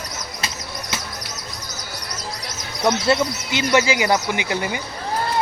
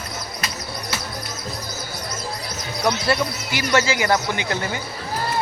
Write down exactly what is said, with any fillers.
कम से कम तीन बजेंगे ना आपको निकलने में।